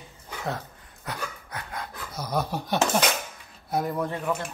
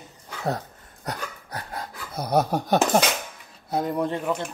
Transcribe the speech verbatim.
Allez manger croquettes.